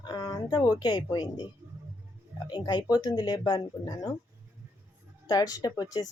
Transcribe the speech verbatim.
అంతా ఓకే అయిపోయింది. ఇంక అయిపోతుంది లేబ్బా అనుకున్నాను. థర్డ్ స్టెప్ వచ్చేసి